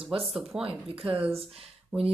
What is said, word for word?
What's the point? Because when you